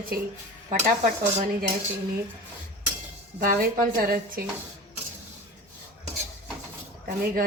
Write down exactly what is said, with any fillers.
છે, ફટાફટ પણ બની જાય છે ને ભાવે પણ સરસ છે। તમે